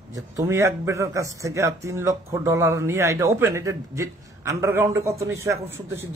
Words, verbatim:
যে তুমি এক বেটার কাছ থেকে তিন লক্ষ ডলার নিয়ে এটা ওপেন, এটা আন্ডারগ্রাউন্ডে কত নিশ্চয় এখন শুনতেছি